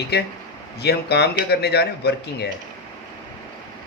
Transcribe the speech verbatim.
ठीक है, ये हम काम क्या करने जा रहे हैं, वर्किंग है।